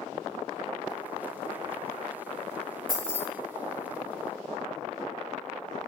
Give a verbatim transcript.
(no speech)